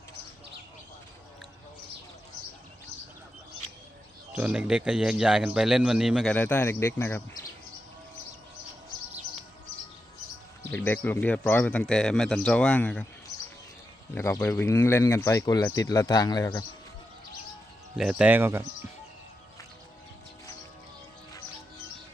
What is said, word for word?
ส่วนเด็กๆก็แยกย้ายกันไปเล่นวันนี้ไม่ก็ได้ใต้เด็กๆนะครับเด็กๆลงเรียบร้อยไปตั้งแต่ไม่ตันจะว่างนะครับแล้วก็ไปวิ่งเล่นกันไปคนละติดละทางเลยครับแล้วแต่ก็ครับ